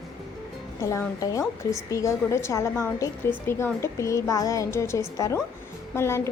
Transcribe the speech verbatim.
ఎలా ఉంటాయో. క్రిస్పీగా కూడా చాలా బాగుంటాయి. క్రిస్పీగా ఉంటే పిల్లలు బాగా ఎంజాయ్ చేస్తారు. మళ్ళీ